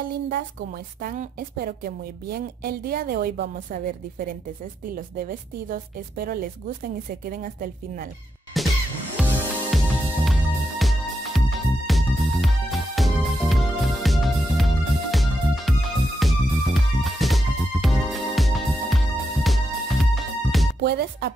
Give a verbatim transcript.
Lindas, ¿cómo están? Espero que muy bien. El día de hoy vamos a ver diferentes estilos de vestidos. Espero les gusten y se queden hasta el final. Puedes